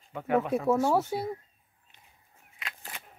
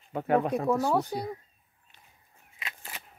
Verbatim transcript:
Los que conocen, sucia.